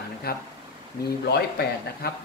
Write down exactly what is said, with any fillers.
นะครับมีร้อยแปดนะครับ